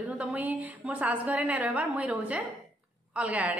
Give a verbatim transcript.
तो मुई मोर सास घरे नहीं रहबार मुई रोचे अलग आड़े।